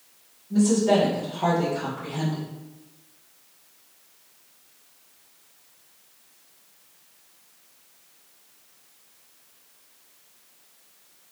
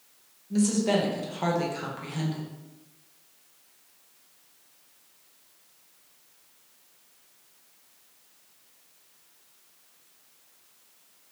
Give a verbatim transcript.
Missus Bennet could hardly comprehend it.